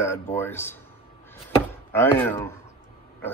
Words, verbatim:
Bad boys. I am